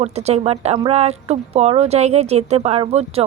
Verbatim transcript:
করতে চাই, বাট আমরা একটু বড় জায়গায় যেতে পারবো